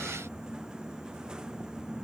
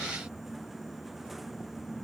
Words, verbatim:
(no speech)